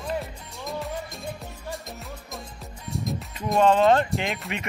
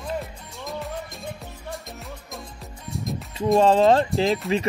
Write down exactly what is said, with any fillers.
to our एक wicket